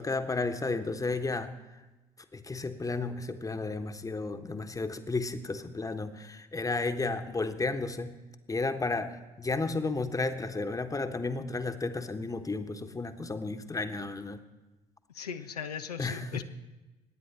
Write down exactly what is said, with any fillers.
queda paralizada y entonces ella, es que ese plano, ese plano era demasiado, demasiado explícito, ese plano, era ella volteándose y era para ya no solo mostrar el trasero, era para también mostrar las tetas al mismo tiempo, eso fue una cosa muy extraña, la verdad. Sí, o sea, eso es, es